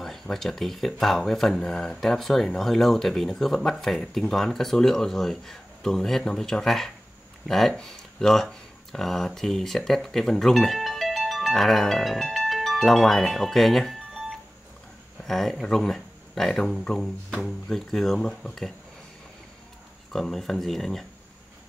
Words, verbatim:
Và trở tí vào cái phần uh, test áp suất này nó hơi lâu, tại vì nó cứ vẫn bắt phải tính toán các số liệu rồi tuần hết nó mới cho ra. Đấy rồi uh, thì sẽ test cái phần rung này, à, lao ngoài này, ok nhé. Đấy rung này, đấy rung rung rung gây gớm luôn, ok. Còn mấy phần gì nữa nhỉ?